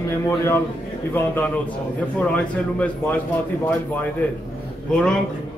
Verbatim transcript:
Մեմորիալ հիվանդանոցը, երբ որ այցելում ես բազմաթիվ այլ վայրեր, որոնք